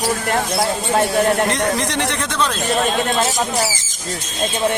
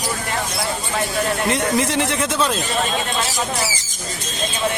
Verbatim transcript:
নিজে নিজে খেতে পারে একেবারে